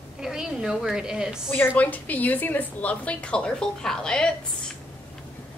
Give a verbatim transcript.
I don't even know where it is. We are going to be using this lovely colorful palette.